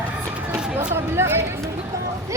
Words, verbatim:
Nasa kabila.